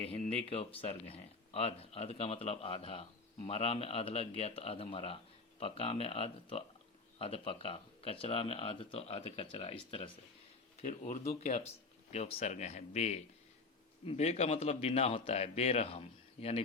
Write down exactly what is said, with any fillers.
हिंदी के उपसर्ग हैं। अध, अध का मतलब आधा, मरा में अध लग गया तो अध मरा, पका में अध तो अध पका, कचरा में अध तो अध कचरा, इस तरह से। फिर उर्दू के के उपसर्ग हैं। बे, बे का मतलब बिना होता है, बेरहम यानी